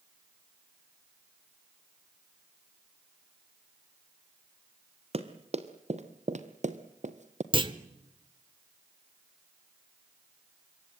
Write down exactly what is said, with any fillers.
(no speech)